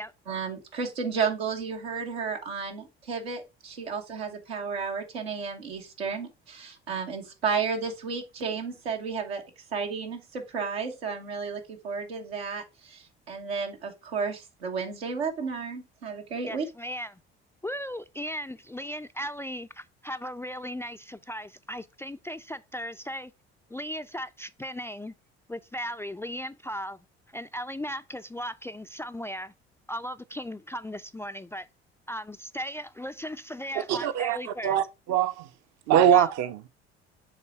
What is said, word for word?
Yep. Um, Kristen Jungles, you heard her on Pivot. She also has a power hour, ten a m Eastern. Um, Inspire this week, James said we have an exciting surprise, so I'm really looking forward to that. And then, of course, the Wednesday webinar. Have a great yes, week. Yes, ma'am. Woo! And Lee and Ellie have a really nice surprise. I think they said Thursday. Lee is at spinning with Valerie, Lee and Paul, and Ellie Mack is walking somewhere all over Kingdom Come this morning. But um, stay, listen for their on early bird. We're walking.